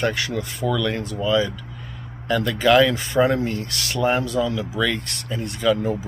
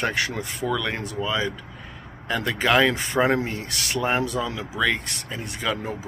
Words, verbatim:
section with four lanes wide, and the guy in front of me slams on the brakes and he's got no brakes.